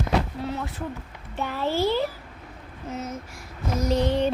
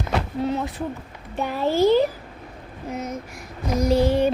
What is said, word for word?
মসুর ডাল, লেবু।